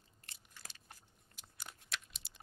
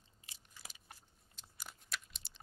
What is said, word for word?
(no speech)